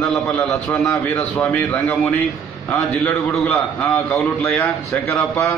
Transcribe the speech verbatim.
నల్లపల్ల Lakshmana, Veeraswamy, Rangamuni, జిల్లెడుగుడుగుల కౌలుట్లయ్య, Shankarappa,